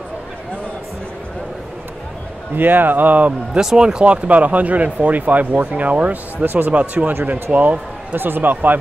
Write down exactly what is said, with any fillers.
Yeah, um, this one clocked about one hundred forty-five working hours. This was about two hundred twelve. This was about five